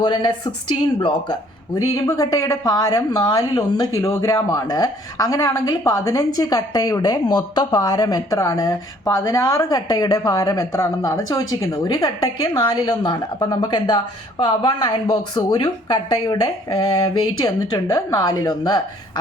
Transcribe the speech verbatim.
അതുപോലെ തന്നെ sixteen block. ഒരു ഇരുമ്പ് കട്ടയുടെ ഭാരം നാലിൽ ഒന്ന് കിലോഗ്രാം ആണ്. അങ്ങനെയാണെങ്കിൽ പതിനഞ്ച് കട്ടയുടെ മൊത്ത ഭാരം എത്രയാണ്? പതിനാറ് കട്ടയുടെ ഭാരം എത്രയാണെന്നാണ് ചോദിച്ചിരിക്കുന്നത്. ഒരു കട്ടയ്ക്ക് നാലിലൊന്നാണ്. അപ്പം നമുക്ക് എന്താ, വൺ അയൺ ബോക്സ് ഒരു കട്ടയുടെ വെയിറ്റ് തന്നിട്ടുണ്ട് നാലിലൊന്ന്.